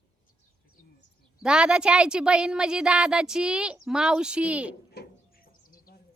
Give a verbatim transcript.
दादाची आईची बहीण म्हणजे दादाची मावशी.